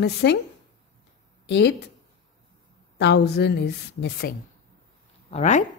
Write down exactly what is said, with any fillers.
missing. eight thousand is missing. All right.